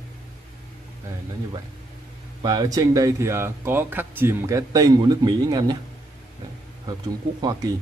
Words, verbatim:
Đây, nó như vậy. Và ở trên đây thì uh, có khắc chìm cái tên của nước Mỹ anh em nhé. Đấy, Hợp Trung Quốc Hoa Kỳ.